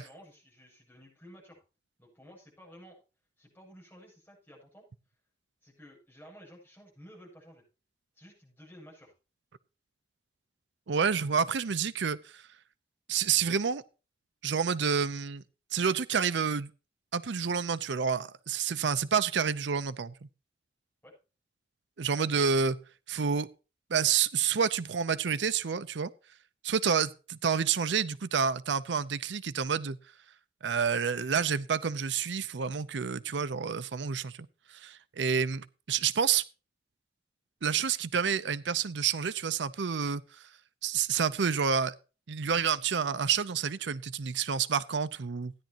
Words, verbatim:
vraiment, je suis, je suis devenu plus mature. Donc pour moi, c'est pas vraiment, j'ai pas voulu changer, c'est ça qui est important. C'est que généralement, les gens qui changent ne veulent pas changer. C'est juste qu'ils deviennent matures. Ouais, je vois. Après, je me dis que si, si vraiment, genre en mode, euh, c'est le genre de truc qui arrive euh, un peu du jour au lendemain, tu vois. Alors, euh, c'est, enfin, c'est pas un truc qui arrive du jour au lendemain, par exemple. Ouais. Genre en mode, euh, faut, bah, s- soit tu prends en maturité, tu vois, tu vois. Soit t'as, t'as envie de changer, et du coup, t'as, t'as un peu un déclic et t'es en mode, euh, là, j'aime pas comme je suis, faut vraiment que, tu vois, genre, euh, faut vraiment que je change, tu vois. Et euh, je je pense, la chose qui permet à une personne de changer, tu vois, c'est un peu, euh, c'est c'est un peu genre, euh, il lui arrive un petit un, un choc dans sa vie, tu vois, peut-être une expérience marquante ou